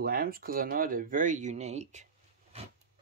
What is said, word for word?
lamps because I know they're very unique.